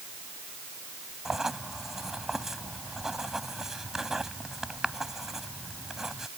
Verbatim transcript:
(no speech)